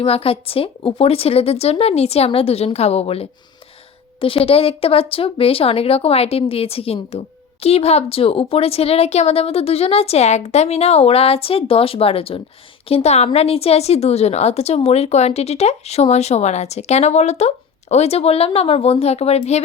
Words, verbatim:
মাখাচ্ছে, উপরে ছেলেদের জন্য আর নিচে আমরা দুজন খাবো বলে। তো সেটাই দেখতে পাচ্ছ, বেশ অনেক রকম আইটেম দিয়েছে। কিন্তু কি ভাবছো উপরে ছেলেরা কি আমাদের মতো দুজন আছে? একদমই না, ওরা আছে দশ বারো জন, কিন্তু আমরা নিচে আছি দুজন, অথচ মুড়ির কোয়ান্টিটিটা সমান সমান আছে। কেন বলো তো? ওই যে বললাম না, আমার বন্ধু একেবারে ভেবে